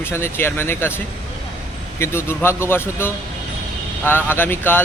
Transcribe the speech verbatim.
কমিশনের চেয়ারম্যানের কাছে, কিন্তু দুর্ভাগ্যবশত আগামীকাল